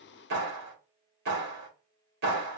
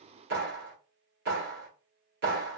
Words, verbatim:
(no speech)